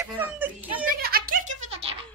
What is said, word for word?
From the camera. I can't give it the camera.